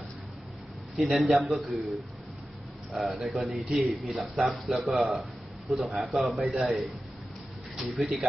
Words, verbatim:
ที่เน้นย้ำก็คือในกรณีที่มีหลักทรัพย์แล้วก็ผู้ต้องหาก็ไม่ได้มีพฤติกรรม